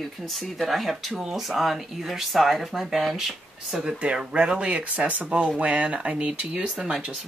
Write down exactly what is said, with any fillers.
You can see that I have tools on either side of my bench so that they're readily accessible when I need to use them. I just